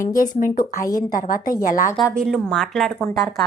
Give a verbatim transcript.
engagement అయిన తర్వాత ఎలాగా వీళ్ళు మాట్లాడుకుంటారు